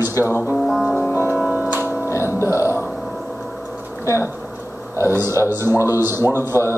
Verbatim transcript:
Ago, and uh, yeah, I was I was in one of those one of uh,